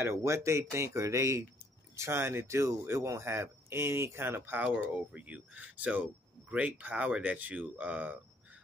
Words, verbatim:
matter what they think or they trying to do, it won't have any kind of power over you. So great power that you uh